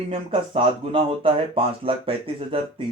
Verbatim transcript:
premium का सात गुना होता है पांच लाख पैंतीस हजार तीन